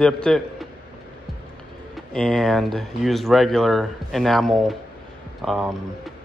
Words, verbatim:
dipped it and used regular enamel um,